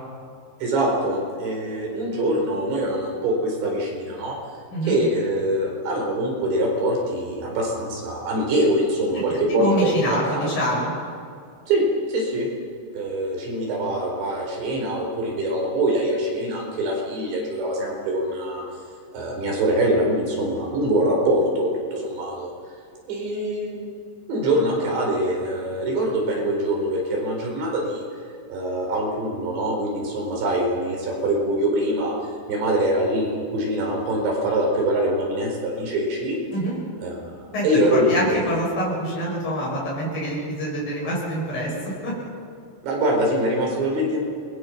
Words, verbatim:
Esatto, ehm, un giorno noi avevamo un po' questa vicina, no, Mh-mh. che, ehm, aveva comunque dei rapporti abbastanza amichevoli, insomma, qualche Tipo volta vicinato veniva diciamo. sì, sì, sì, ehm, ci invitava a cena, oppure invitavamo poi lei a cena, anche la figlia giocava sempre con, ehm, mia sorella, quindi insomma un buon rapporto tutto sommato. Ehm, un giorno accade, ehm, ricordo bene quel giorno perché era una giornata di, ehm, autunno, no, quindi insomma sai quando inizia a fare buio prima, mia madre era lì in cucina un po' indaffarata a preparare una minestra di ceci, Mh-mh. ehm, Beh, e ti io ero ricordi lì anche cosa stava cucinando tua mamma, talmente che gli ti è rimasto impresso. Ma guarda sì, mi è rimasto talmente